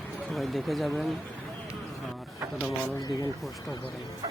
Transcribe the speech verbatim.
সবাই দেখে যাবেন। আর কতটা মানুষ দেখেন কষ্ট করে